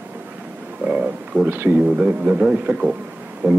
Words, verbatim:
uh, go to see you. They, they're very fickle.